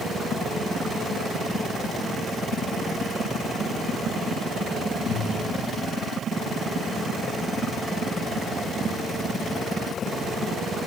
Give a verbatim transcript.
(no speech)